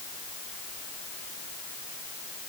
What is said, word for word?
(no speech)